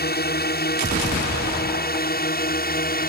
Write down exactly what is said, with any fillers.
(no speech)